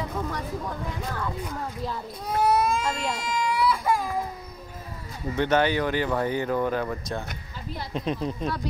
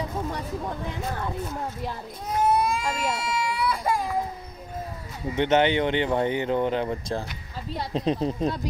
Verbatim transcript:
मासी बोलते हैं ना अभी अभी आ रहे अभी आ सकते। विदाई हो रही है भाई, रो रहा है बच्चा। अभी आते हैं।